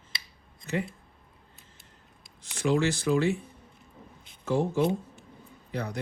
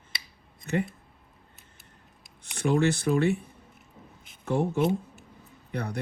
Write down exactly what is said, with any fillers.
Okay. Slowly, slowly. Go, go. Yeah.